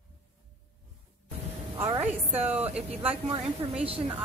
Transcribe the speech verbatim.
All right, so if you'd like more information